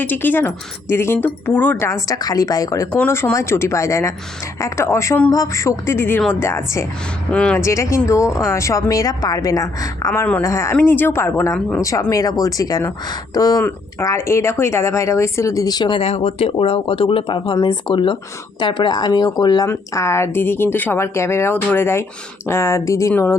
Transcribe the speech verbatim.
এটি কি জানো, দিদি কিন্তু পুরো ডান্সটা খালি পায়ে করে, কোনো সময় চটি পায়ে দেয় না। একটা অসম্ভব শক্তি দিদির মধ্যে আছে, যেটা কিন্তু সব মেয়েরা পারবে না আমার মনে হয়, আমি নিজেও পারবো না, সব মেয়েরা বলছি কেন। তো আর এই দেখো এই দাদা ভাইরাও এসেছিলো দিদির সঙ্গে দেখা করতে, ওরাও কতগুলো পারফরমেন্স করলো, তারপরে আমিও করলাম। আর দিদি কিন্তু সবার ক্যামেরাও ধরে দেয়, দিদির ননদ